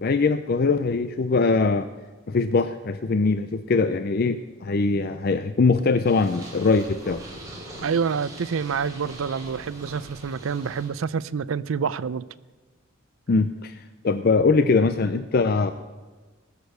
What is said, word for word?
فهيجي هنا القاهرة هيشوف بقى مفيش بحر، هيشوف النيل، هيشوف كده يعني ايه، هي... هي... هيكون مختلف طبعا الرأي بتاعه. ايوه انا اتفق معاك برضه، لما بحب اسافر في مكان بحب اسافر في مكان فيه بحر برضه. مم. طب قول لي كده مثلا انت